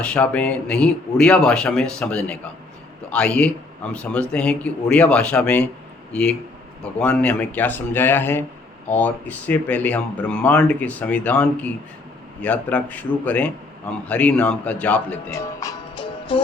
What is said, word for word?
भाषा में नहीं, उड़िया भाषा में समझने का। तो आइए हम समझते हैं कि उड़िया भाषा में ये भगवान ने हमें क्या समझाया है। और इससे पहले हम ब्रह्मांड के संविधान की यात्रा शुरू करें, हम हरि नाम का जाप लेते हैं।